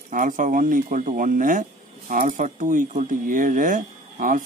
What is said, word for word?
alpha one equal to ஒன்று, alpha two equal to ஏழு, alpha